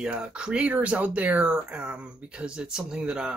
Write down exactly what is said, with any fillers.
uh, creators out there, um, because it's something that